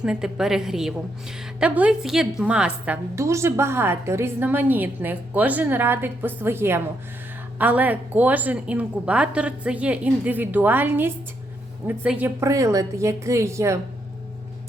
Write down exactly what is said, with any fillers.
перегріву. Таблиць є маса, дуже багато, різноманітних, кожен радить по-своєму. Але кожен інкубатор – це є індивідуальність, це є прилад, який